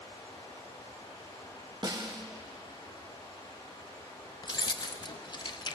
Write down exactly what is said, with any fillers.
(no speech)